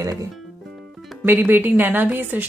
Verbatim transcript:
लगे। मेरी बेटी नैना भी इस